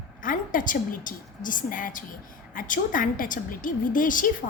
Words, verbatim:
untouchability जिसने चाहिए अछूत untouchability विदेशी